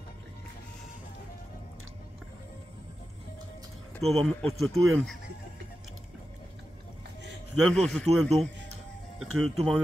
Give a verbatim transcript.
To vam odsvetujem. Študentov svetujem to, ker tu imam